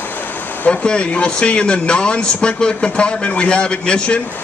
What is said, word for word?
Okay, you will see in the non-sprinkler compartment we have ignition.